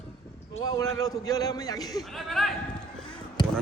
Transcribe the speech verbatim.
บอกว่าโอนาโดถูกเยอะแล้วไม่อยาก